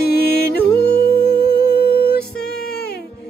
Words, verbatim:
nous c'est